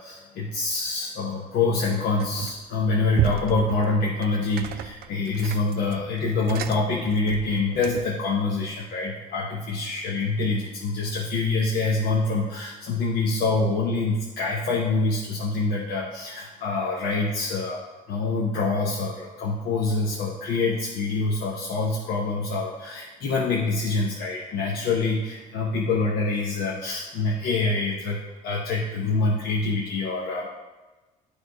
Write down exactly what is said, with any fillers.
its uh, pros and cons. Now, whenever we talk about modern technology, it is one of the it is the one topic immediately enters the conversation, right? Artificial intelligence in just a few years it has gone from something we saw only in sci-fi movies to something that uh, uh, writes, uh, you know, draws or composes or creates videos or solves problems or even make decisions, right? Naturally, you know, people wonder, is uh, A I a threat, a threat to human creativity, or uh,